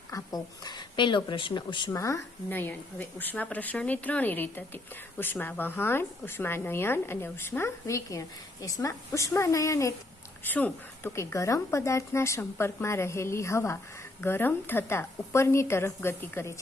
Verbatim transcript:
આપો. પહેલો પ્રશ્ન ઉષ્મા નયન. હવે ઉષ્મા પ્રશ્નની ત્રણેય રીત હતી, ઉષ્મા વહન, ઉષ્મા નયન અને ઉષ્મા વિકિરણ. એમાં ઉષ્મા નયન એટલે શું? તો કે ગરમ પદાર્થના સંપર્કમાં રહેલી હવા ગરમ થતા ઉપરની તરફ ગતિ કરે છે.